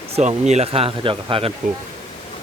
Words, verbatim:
ส่วนมีราคาเขาเจ้าก็พากันปลูก